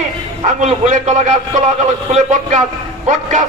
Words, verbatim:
আঙুল ফুলে কলা গাছ, কলা গাছ ফুলে বট গাছ, বট গাছ